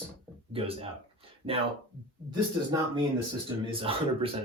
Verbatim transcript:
goes out. Now, this does not mean the system is one hundred percent